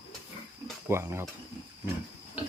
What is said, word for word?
กว้างนะครับนี่